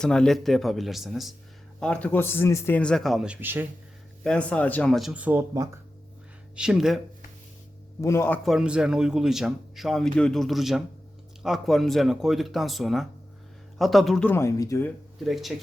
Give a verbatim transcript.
led de yapabilirsiniz. Artık o sizin isteğinize kalmış bir şey. Ben sadece amacım soğutmak. Şimdi bunu akvaryum üzerine uygulayacağım. Şu an videoyu durduracağım. Akvaryum üzerine koyduktan sonra, hatta durdurmayın videoyu. Direkt çekin.